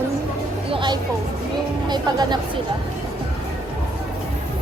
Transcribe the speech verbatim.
Yung iPhone, yung may pagganap sila.